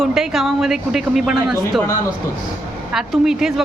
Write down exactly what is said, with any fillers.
कोणत्याही कामामध्ये कुठे कमीपणा नसतो नसतोच. आता तुम्ही इथेच